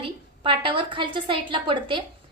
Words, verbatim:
पाटावर खालच्या साईडला पडते